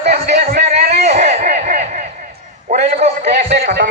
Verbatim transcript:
देश में रह रहे हैं और इनको कैसे खत्म